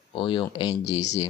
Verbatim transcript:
o yung N G C.